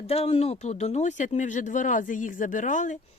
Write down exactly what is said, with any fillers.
Давно плодоносять, ми вже два рази їх забирали.